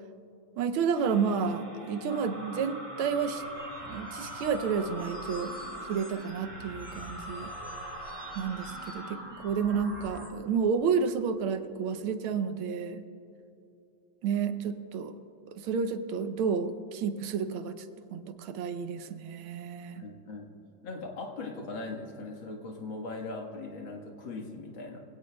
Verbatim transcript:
まあ一応だからまあ、一応まあ全体はし、知識はとりあえずまあ一応触れたかなっていう感じなんですけど、結構でもなんか、もう覚えるそばから結構忘れちゃうので、ね、ちょっと、それをちょっとどうキープするかがちょっと本当課題ですね。うんうん。なんかアプリとかないんですかね、それこそモバイルアプリでなんかクイズみたいな。